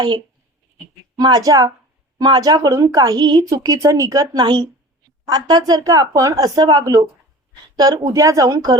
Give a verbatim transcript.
आहे. माझ्या माझ्याकडून काहीही चुकीचं निघत नाही. आता जर का आपण असं वागलो तर उद्या जाऊन खरं